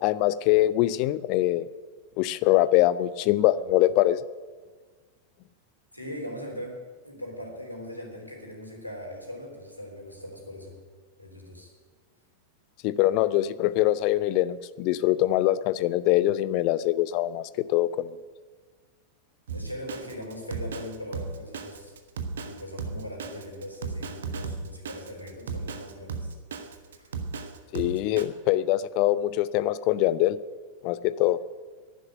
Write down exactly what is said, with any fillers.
Además que Wisin, eh, ush, rapea muy chimba, ¿no le parece? Sí, digamos algo por parte, digamos, de Yandel que tiene música él solo, entonces también me gusta más por eso, ellos dos. Sí, pero no, yo sí prefiero a Zion y Lennox. Disfruto más las canciones de ellos y me las he gozado más que todo con ellos. Es chévere porque, digamos, Fela puede colaborar después, porque son como grandes leyendas así musicales de reggaetón, son como buenas. Sí, Feid ha sacado muchos temas con Yandel, más que todo.